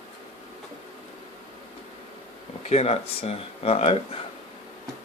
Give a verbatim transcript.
Okay, that's uh, that out.